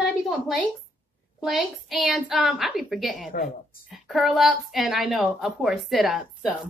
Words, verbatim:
I be doing planks, planks, and um, I be forgetting curl ups, curl ups, and I know, of course, sit ups. So